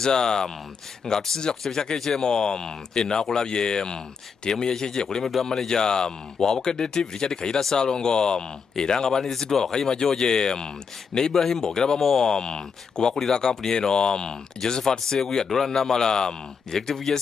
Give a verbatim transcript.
nga tusinzira ku kitebe kya Kekyemo ennakulabye ttiimu y'ekyenje ekulemeddwa maneja wa Bukedde T V Richard Kayira Ssalongo era nga baniriziddwa Bakayima George ne Ibrahim boogera bamu kubakulira kampuni eno Josephat Seguya Dola Namala Directive